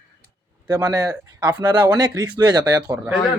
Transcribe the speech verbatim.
তে মানে আপনারা অনেক রিস্ক লয়ে যাতায়াত করা